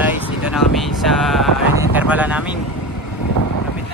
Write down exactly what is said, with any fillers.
Guys, dito na kami sa intervala namin.